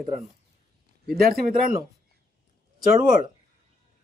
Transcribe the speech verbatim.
मित्रांनो विद्यार्थी मित्रांनो चळवळ